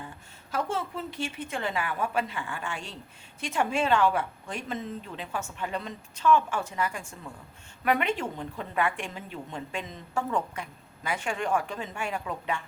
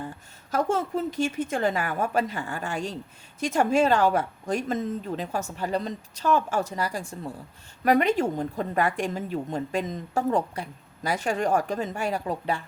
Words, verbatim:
เขาควรคุณคิดพิจารณาว่าปัญหาอะไรที่ทำให้เราแบบเฮ้ยมันอยู่ในความสัมพันธ์แล้วมันชอบเอาชนะกันเสมอมันไม่ได้อยู่เหมือนคนรักเจมันอยู่เหมือนเป็นต้องรบกันนะชาริออตก็เป็นไพ่นักรบได้